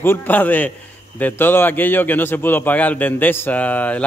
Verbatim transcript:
Culpa de, de todo aquello que no se pudo pagar de Endesa.